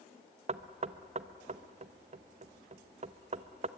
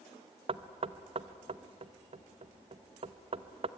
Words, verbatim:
(no speech)